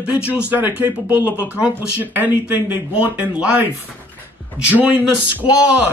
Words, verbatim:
individuals that are capable of accomplishing anything they want in life. Join the squad.